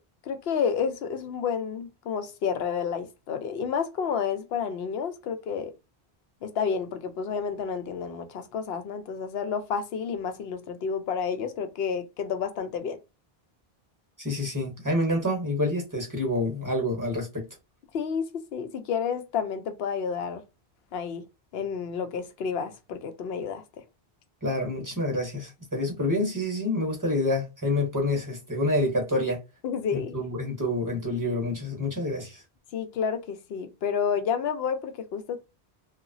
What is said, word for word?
Creo que es, es un buen como cierre de la historia. Y más como es para niños, creo que está bien, porque pues obviamente no entienden muchas cosas, ¿no? Entonces hacerlo fácil y más ilustrativo para ellos, creo que quedó bastante bien. Sí, sí, sí. Ay, me encantó. Igual y este escribo algo al respecto. Sí, sí, sí. Si quieres, también te puedo ayudar ahí en lo que escribas, porque tú me ayudaste. Claro, muchísimas gracias. Estaría súper bien. Sí, sí, sí, me gusta la idea. Ahí me pones este, una dedicatoria en Sí, tu, en tu, en tu libro. Muchas, muchas gracias. sí, claro que sí. Pero ya me voy porque justo